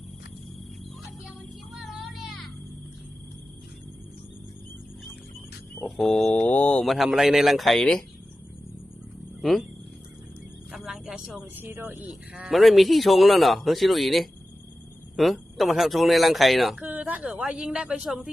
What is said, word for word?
โอ้โหมาทำอะไรในรังไข่นี่หืมกำลังจะชงชิโรอิค่ะมันไม่มีที่ชงแล้วเนาะชิโรอินี่ต้องมาทำชงในรังไข่เนาะคือถ้าเกิดว่ายิ่งได้ไปชงที่